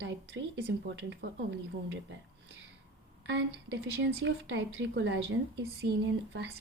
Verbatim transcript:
type three is important for early wound repair. And deficiency of type three collagen is seen in vascular